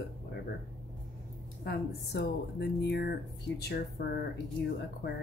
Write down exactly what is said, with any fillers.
whatever. Um, so the near future for you, Aquarius.